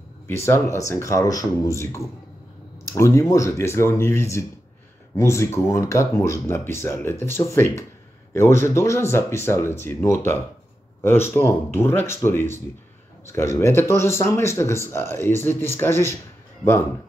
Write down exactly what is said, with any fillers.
писал очень хорошую музыку. Он не может, если он не видит музыку, он как может написать? Это все фейк. И он же должен записать эти ноты. Что он, дурак, что ли, если скажем? Это то же самое, что если ты скажешь, Бан,